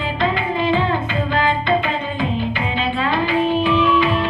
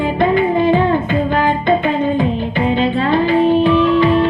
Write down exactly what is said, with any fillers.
పల్లెలో సువార్త పనులే జరగాలి.